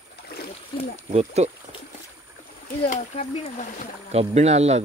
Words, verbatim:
ಗೊತ್ತು. ಇದು ಕಬ್ಬಿಣ ಕಬ್ಬಿಣ ಅಲ್ಲ.